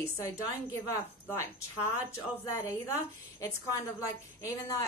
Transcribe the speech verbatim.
So don't give up like charge of that either. It's kind of like, even though